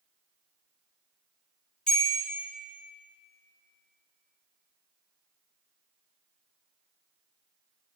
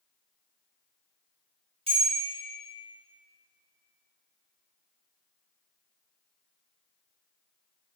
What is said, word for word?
(no speech)